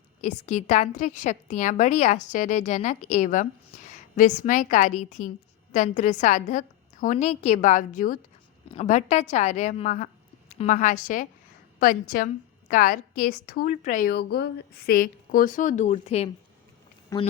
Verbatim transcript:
इसकी तांत्रिक शक्तियाँ बड़ी आश्चर्यजनक एवं विस्मयकारी थीं। तंत्र साधक होने के बावजूद भट्टाचार्य महा महाशय पंचमकार के स्थूल प्रयोगों से कोसों दूर थे। उन्होंने